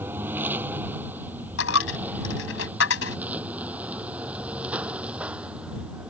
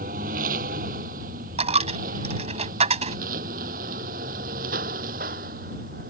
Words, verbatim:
(no speech)